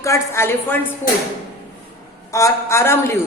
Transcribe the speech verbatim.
cuts elephant's food or arum leaves.